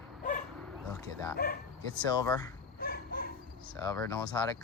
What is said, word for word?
Look at that. Get Silver. Silver knows how to